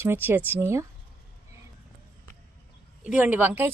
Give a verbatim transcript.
చిన్న చిన్నయో ఇదిగోండి వంకాయ